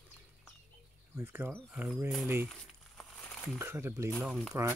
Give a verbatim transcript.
We've got a really incredibly long branch